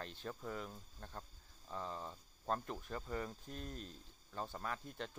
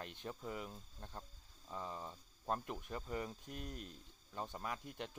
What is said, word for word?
ส่เชื้อเพลิงนะครับความจุเชื้อเพลิงที่เราสามารถที่จะ